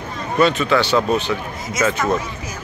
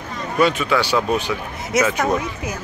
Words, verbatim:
Quanto tá essa bolsa de patchwork?